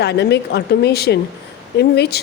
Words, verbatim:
dynamic automation in which